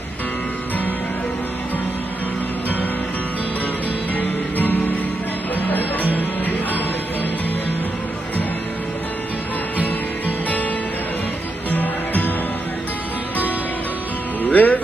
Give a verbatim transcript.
Live